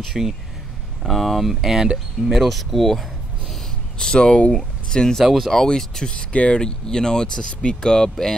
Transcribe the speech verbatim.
elementary um, and middle school. So since I was always too scared, you know, to speak up and